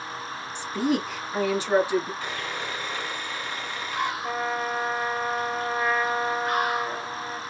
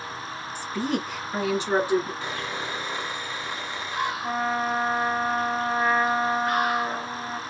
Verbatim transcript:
Speak, I interrupted.